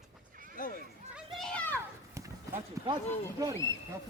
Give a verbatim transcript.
Kaçın, kaçın. Tutarım.